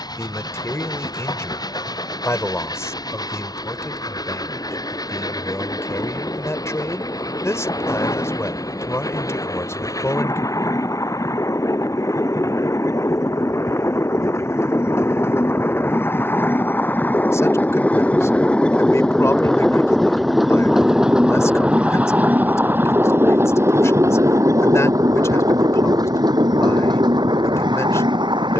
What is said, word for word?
be materially injured by the loss of the important advantage of being a willing carrier in that trade. This applies as well to our intercourse with foreign Such a comparison can be properly regulated by a view less comprehensive of the topics of the institutions than that which has been proposed by the Convention.